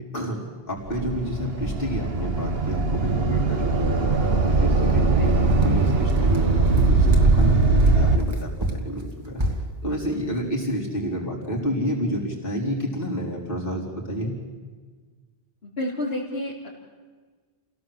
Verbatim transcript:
आप पे जो भी जैसे रिश्ते की आपने बात की, आपको भी बहुत डर लगा आपने बताया आपको पहले मिल चुका है। तो वैसे ही अगर इस रिश्ते की अगर बात करें तो ये भी जो रिश्ता है ये कितना नया है? आप थोड़ा-सा बताइए? बिल्कुल देखिए